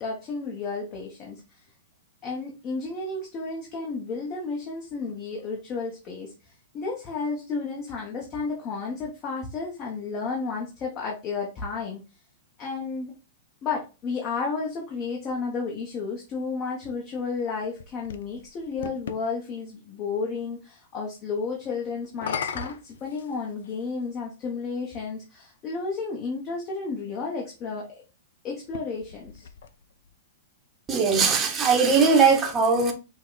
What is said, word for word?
touching real patients. And engineering students can build the missions in vi- virtual space. This helps students understand the concept faster and learn one step at a time. And but V R also creates another issues. Too much virtual life can make the real world feels boring or slow. Children might start spending on games and stimulations, losing interest in real explore, explorations. Yes, I really like how